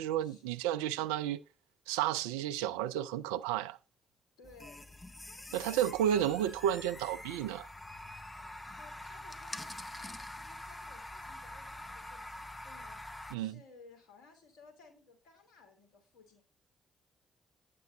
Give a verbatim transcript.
就是说你这样就相当于杀死一些小孩，这个很可怕呀。对。那他这个公园怎么会突然间倒闭呢？嗯。是好像是说在那个戛纳的那个附近。